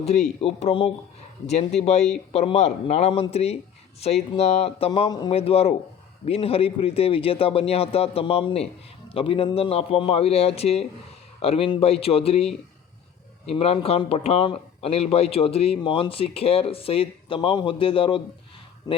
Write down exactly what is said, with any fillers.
ચૌધરી, ઉપપ્રમુખ જયંતિભાઈ પરમાર, નાણામંત્રી સહિતના તમામ ઉમેદવારો બિનહરીફ રીતે વિજેતા બન્યા હતા. તમામને અભિનંદન આપવામાં આવી રહ્યા છે. અરવિંદભાઈ ચૌધરી, ઇમરાન ખાન પઠાણ, અનિલભાઈ ચૌધરી, મોહનસિંહ ખેર સહિત તમામ હોદ્દેદારોને